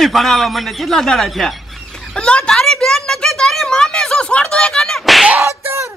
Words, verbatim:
ભણાવા મને કેટલા દાડા થયા? લો તારી બેન નથી, તારી મામી શું છોડ દો એ કને.